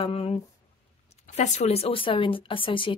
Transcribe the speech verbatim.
um, festival is also in, associated